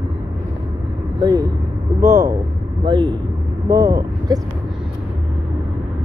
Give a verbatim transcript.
bảy bo bảy bo